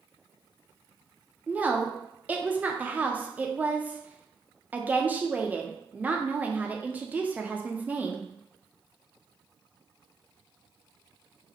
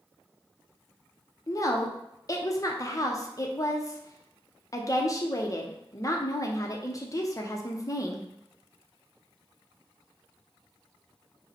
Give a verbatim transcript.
No, it was not the house, it was... Again she waited, not knowing how to introduce her husband's name.